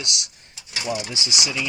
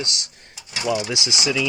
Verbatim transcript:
this while this is sitting